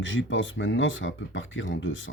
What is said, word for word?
J'y pense maintenant, ça peut partir en deux sens.